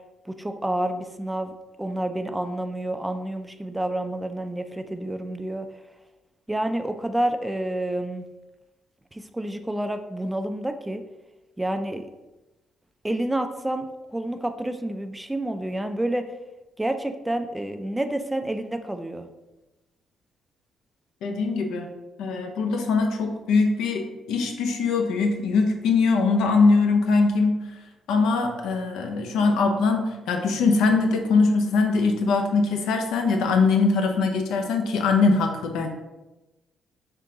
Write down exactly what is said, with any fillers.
Bu çok ağır bir sınav. Onlar beni anlamıyor, anlıyormuş gibi davranmalarından nefret ediyorum diyor. Yani o kadar e, psikolojik olarak bunalımda ki yani elini atsan kolunu kaptırıyorsun gibi bir şey mi oluyor? Yani böyle gerçekten e, ne desen elinde kalıyor. Dediğim gibi e, burada sana çok büyük bir iş düşüyor, büyük yük biniyor, onu da anlıyorum kankim. Ama e, şu an ablan, ya düşün, sen de de konuşması, sen de irtibatını kesersen ya da annenin tarafına geçersen, ki annen haklı, ben.